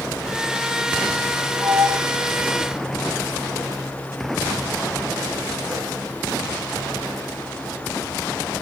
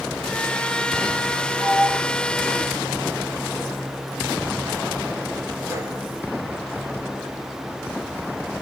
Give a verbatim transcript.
(no speech)